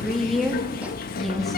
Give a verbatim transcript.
Three here. Yes.